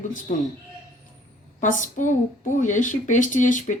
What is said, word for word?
table spoon పసుపు ఉప్పు వేసి పేస్ట్ చేసి పెట్టి